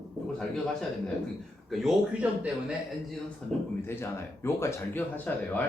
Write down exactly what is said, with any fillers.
이걸 잘 기억하셔야 됩니다. 그러니까 요 규정 때문에 엔진은 선적품이 되지 않아요. 요거까지 잘 기억하셔야 돼요.